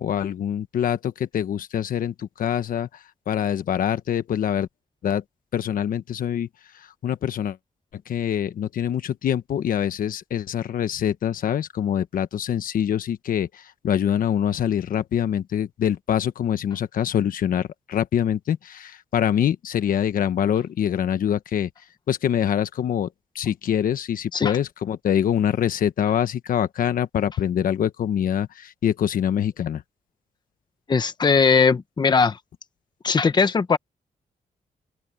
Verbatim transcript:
o algún plato que te guste hacer en tu casa para desbararte. Pues la verdad, personalmente soy una persona que no tiene mucho tiempo y a veces esas recetas, ¿sabes? Como de platos sencillos y que lo ayudan a uno a salir rápidamente del paso, como decimos acá, solucionar rápidamente. Para mí sería de gran valor y de gran ayuda que, pues que me dejaras como, si quieres y si Sí, puedes, como te digo, una receta básica bacana para aprender algo de comida y de cocina mexicana. este, mira, si te quieres preparar